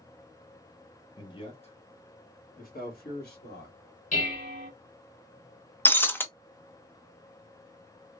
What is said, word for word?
And yet, if thou fearest not,